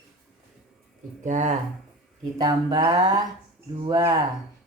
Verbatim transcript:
tiga ditambah dua